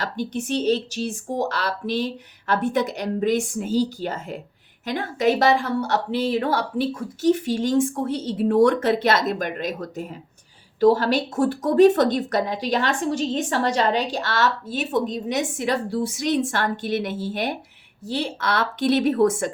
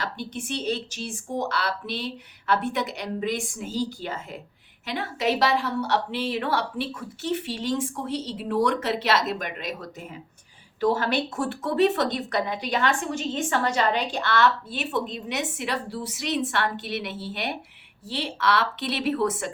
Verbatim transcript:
अपनी किसी एक चीज़ को आपने अभी तक एम्ब्रेस नहीं किया है, है ना। कई बार हम अपने यू नो अपनी खुद की फीलिंग्स को ही इग्नोर करके आगे बढ़ रहे होते हैं, तो हमें खुद को भी फॉरगिव करना है। तो यहाँ से मुझे ये समझ आ रहा है कि आप ये फॉरगिवनेस सिर्फ दूसरे इंसान के लिए नहीं है, ये आपके लिए भी हो सकता है।